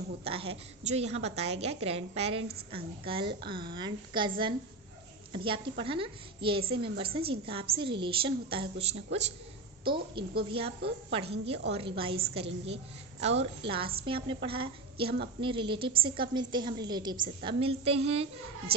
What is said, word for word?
होता है, जो यहाँ बताया गया grand parents, uncle, aunt, cousin, अभी आपने पढ़ा ना, ये ऐसे मेंबर्स हैं जिनका आपसे रिलेशन होता है कुछ ना कुछ, तो इनको भी आप पढ़ेंगे और रिवाइज करेंगे। और लास्ट में आपने पढ़ा कि हम अपने रिलेटिव से कब मिलते हैं, हम रिलेटिव से तब मिलते हैं